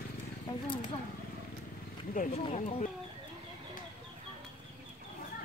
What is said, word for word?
哎，用一用。你得用。